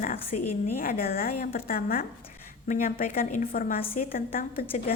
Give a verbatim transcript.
Aksi ini adalah yang pertama, menyampaikan informasi tentang pencegahan